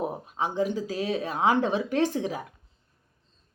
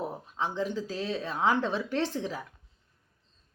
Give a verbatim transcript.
அங்கிருந்து தே ஆண்டவர் பேசுகிறார்.